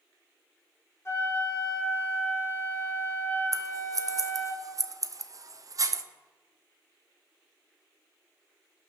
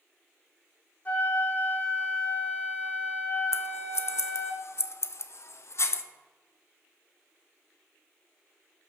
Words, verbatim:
(no speech)